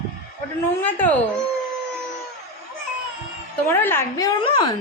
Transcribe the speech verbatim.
ওটা নোংরা তো, তোমারও লাগবে ওর মন।